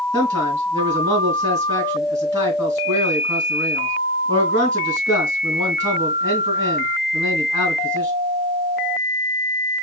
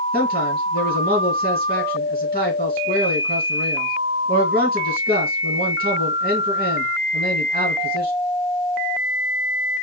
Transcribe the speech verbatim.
Sometimes there was a mumble of satisfaction as the tie fell squarely across the rails, or a grunt of disgust when one tumbled end for end and landed out of position.